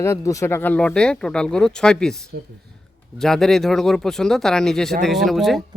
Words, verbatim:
হাজার দুশো টাকার লটে টোটাল গরু ছয় পিস। যাদের এই ধরনের গরু পছন্দ তারা নিজে এসে দেখে শুনে বুঝে